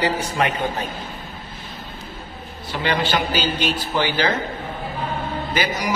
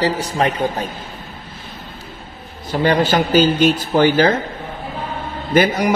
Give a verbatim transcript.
It is micro-type. So, meron siyang tailgate spoiler. Then, ang